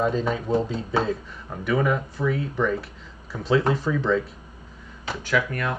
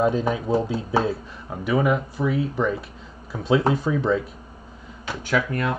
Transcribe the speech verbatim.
Friday night will be big. I'm doing a free break, completely free break. So check me out